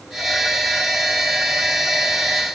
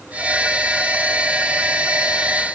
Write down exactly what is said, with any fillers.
(no speech)